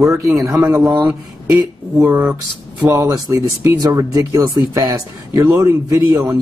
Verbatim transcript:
working and humming along, it works flawlessly. The speeds are ridiculously fast. You're loading video on